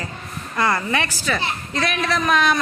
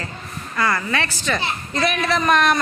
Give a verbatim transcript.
Next ఇదేంటిదమ్మా?